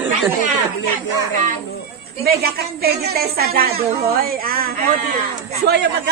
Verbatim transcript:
Mega kat pwede tayo sa dado, hoy. Ah, so yung